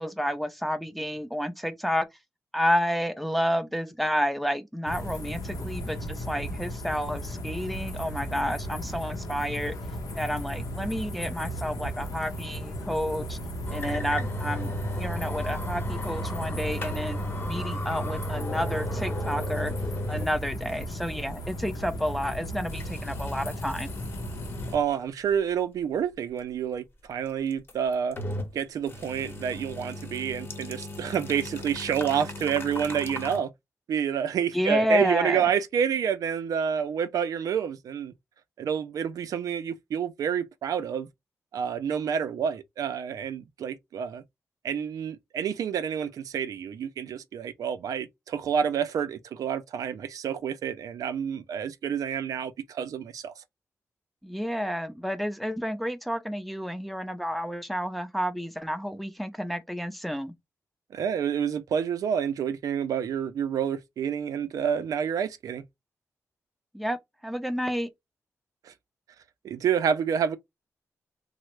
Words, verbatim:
goes by Wasabi Gang on TikTok. I love this guy, like, not romantically, but just, like, his style of skating, oh my gosh, I'm so inspired that I'm like, "Let me get myself, like, a hockey coach," and then I'm I'm gearing up with a hockey coach one day and then meeting up with another TikToker another day. So, yeah, it takes up a lot. It's gonna be taking up a lot of time. Well, I'm sure it'll be worth it when you like finally uh, get to the point that you want to be and can just basically show off to everyone that you know. You know, hey, you want to go Yeah. ice skating, and then uh, whip out your moves, and it'll it'll be something that you feel very proud of, uh, no matter what. Uh, and like, uh, and anything that anyone can say to you, you can just be like, "Well, I took a lot of effort. It took a lot of time. I stuck with it, and I'm as good as I am now because of myself." Yeah, but it's it's been great talking to you and hearing about our childhood hobbies, and I hope we can connect again soon. Yeah, it, wa- it was a pleasure as well. I enjoyed hearing about your your roller skating and uh, now your ice skating. Yep. Have a good night. You too. Have a good have a